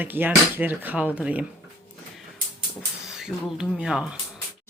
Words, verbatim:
Yerdekileri kaldırayım. Of, yoruldum ya.